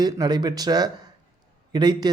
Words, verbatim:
நடைபெற்ற இடைத்தேர்தல்